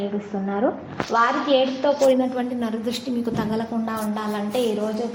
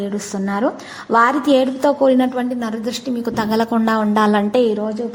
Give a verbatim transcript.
ఏడుస్తున్నారు. వారికి ఏడుపుతో కూడినటువంటి నరదృష్టి మీకు తగలకుండా ఉండాలంటే ఈరోజు